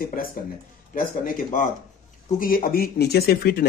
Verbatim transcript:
Press करना है। Press करने के बाद क्योंकि ये अभी नीचे से फिट